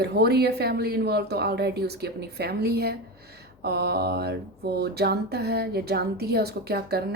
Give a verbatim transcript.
अगर हो रही है फैमिली इन्वॉल्व तो ऑलरेडी उसकी अपनी फैमिली है और वो जानता है या जानती है उसको क्या करना